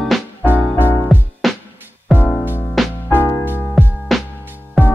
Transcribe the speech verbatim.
(no speech)